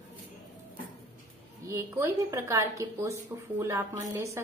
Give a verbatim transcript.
ये कोई भी प्रकार के पुष्प फूल आप मन ले सकते